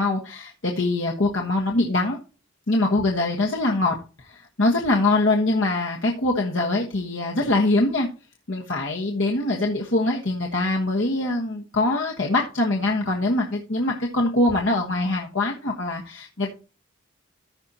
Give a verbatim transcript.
Mau, tại vì, à, cua Cà Mau nó bị đắng, nhưng mà cua Cần Giờ thì nó rất là ngọt, nó rất là ngon luôn. Nhưng mà cái cua Cần Giờ ấy thì, à, rất là hiếm nha, mình phải đến người dân địa phương ấy thì người ta mới, ơ, có thể bắt cho mình ăn. Còn nếu mà cái nếu mà cái con cua mà nó ở ngoài hàng quán hoặc là người